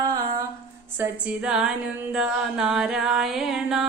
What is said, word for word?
Sachidananda Narayana